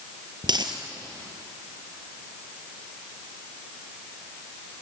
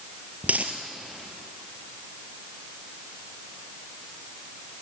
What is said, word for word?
(no speech)